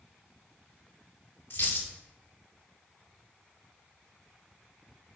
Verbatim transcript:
(no speech)